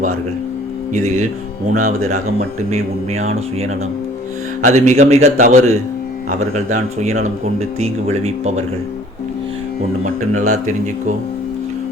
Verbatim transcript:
வார்கள். இதில் மூணாவது ரகம் மட்டுமே உண்மையான சுயநலம். அது மிக மிக தவறு. அவர்கள்தான் சுயநலம் கொண்டு தீங்கு விளைவிப்பவர்கள். ஒன்று மட்டும் நல்லா தெரிஞ்சுக்கோ,